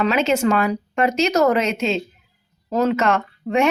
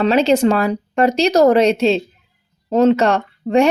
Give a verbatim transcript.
ब्राह्मण के समान प्रतीत हो रहे थे। उनका वह